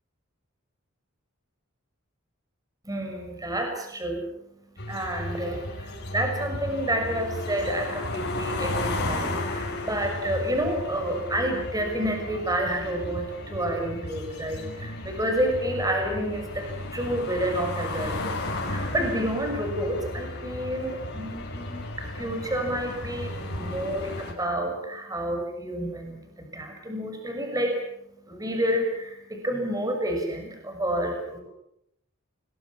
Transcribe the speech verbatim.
Hmm, that's true. And uh, that's something that you have said I completely agree on. But uh, you know, uh, I definitely buy a robot to iron clothes, right? Because I feel ironing is the true villain of adulthood. But beyond robots, I feel future might be more about how human adapt emotionally. Like we will become more patient or